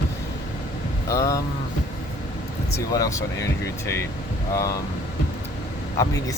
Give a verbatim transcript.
Um, let's see what else on Andrew Tate. Um, I mean, you